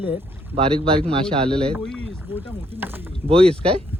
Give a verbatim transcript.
बारीक बारीक मासे आलेले आहेत. बोईस काय